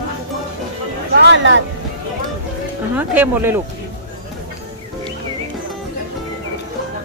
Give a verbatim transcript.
ร้อนละอ่าฮะเทหมดเลยลูก